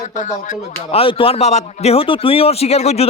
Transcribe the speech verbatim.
তোমার বাবা যেহেতু তুই ওর স্বীকার করছো